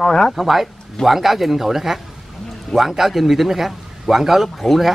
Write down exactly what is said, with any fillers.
Thôi hết. Không phải, quảng cáo trên điện thoại nó khác, quảng cáo trên vi tính nó khác, quảng cáo lớp phụ nó khác.